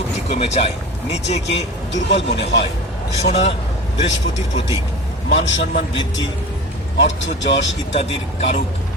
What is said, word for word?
শক্তি কমে যায়, নিজেকে দুর্বল মনে হয়। সোনা বৃহস্পতির প্রতীক, মান সম্মান বৃদ্ধি, অর্থ যশ ইত্যাদির কারক